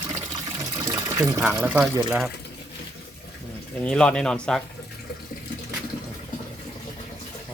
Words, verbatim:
ครึ่งถังแล้วก็หยุดแล้วครับอย่างนี้รอดแน่นอนซัก